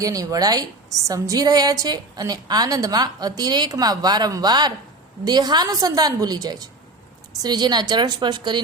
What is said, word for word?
એની વડાઈ સમજી રહ્યા છે અને આનંદમાં અતિરેકમાં વારંવાર દેહાનુસંધાન ભૂલી જાય છે. શ્રીજીના ચરણ સ્પર્શ કરીને